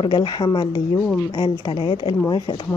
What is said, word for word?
برج الحمل ليوم الثلاث الموافق